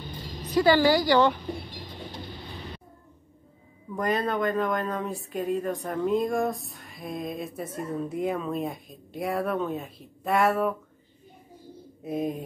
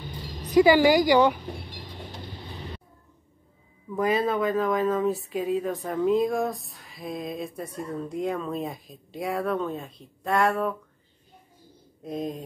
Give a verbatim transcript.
Sitä me yo. Bueno, bueno, bueno, mis queridos amigos, eh, este ha sido un día muy ajetreado, muy agitado. Eh,